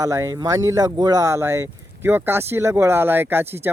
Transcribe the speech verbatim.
आलाय, मानीला गोळा आलाय किंवा काशीला गोळा आलाय, काशीच्या